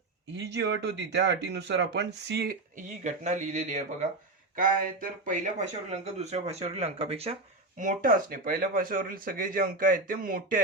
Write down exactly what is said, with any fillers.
ही जी अट होती त्या अटीनुसार आपण सी ही घटना लिहिलेली आहे बघा. काय तर पहिल्या भाषेवरील अंक दुसऱ्या भाषेवरील अंकापेक्षा मोठा असणे. पहिल्या भाषेवरील सगळे जे अंक आहेत ते मोठे